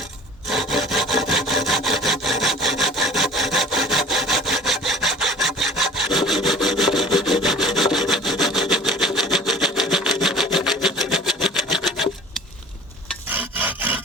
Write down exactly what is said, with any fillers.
(no speech)